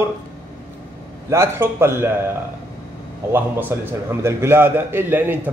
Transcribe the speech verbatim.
لا تحط اللهم صل على محمد القلاده الا ان انت